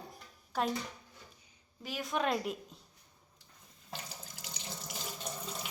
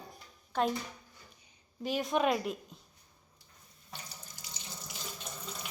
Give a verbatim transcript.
കൈ beef ready.